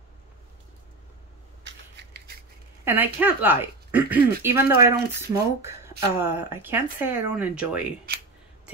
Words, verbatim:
And I can't lie, even though I don't smoke, uh, I can't say I don't enjoy